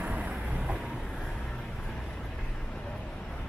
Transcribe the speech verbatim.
(no speech)